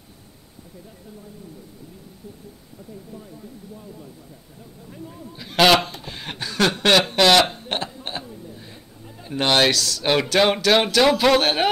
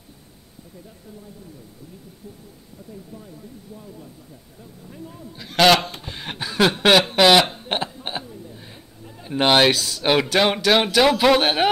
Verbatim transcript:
Okay, that's the lighting room. We need to talk. Okay, fine. This is wildlife prep. No, hang on. Nice. Oh, don't, don't, don't pull that up.